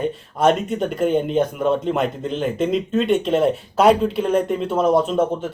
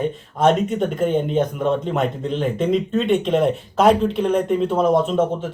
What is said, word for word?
आदित्य तटकरे यांनी या संदर्भातली माहिती दिलेली आहे. त्यांनी ट्विट एक केलेलं आहे. काय ट्विट केलेलं आहे ते मी तुम्हाला वाचून दाखवतो.